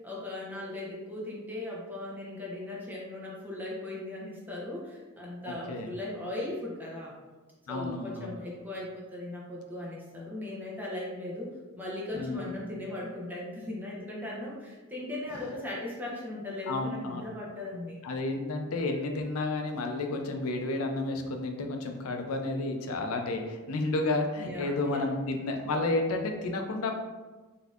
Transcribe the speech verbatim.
ఒక నాలుగైదు ఎక్కువ తింటే అబ్బా! నేను ఇంకా డిన్నర్ చేయను నాకు ఫుల్ అయిపోయింది అనిస్తారు. అంత ఓకే. ఫుల్ అయి ఆయిలీ ఫుడ్ కదా! సో, అవును. కొంచెం అవును. ఎక్కువ అయిపోతది నాకొద్దు అనేస్తారు. నేనైతే అలా ఏం లేదు. మళ్ళీ కొంచెం హుహు. అన్నం తినే పడుకుంటా ఎంత తిన్నా. ఎందుకంటే అన్నం తింటేనే అదొక సాటిస్ఫాక్షన్ ఉంటది. లేకపోతే అవును. నాకు నిద్ర అవును. పట్టదండి. అదేంటంటే ఎన్ని తిన్నా గాని మళ్ళీ కొంచెం వేడి వేడి అన్నం ఏసుకొని తింటే కొంచెం కడుపనేది చాలా అంటే నిండుగా యాహ్! ఏదో మనం యాహ్! తిన్న మళ్ళా ఏంటంటే తినకుండా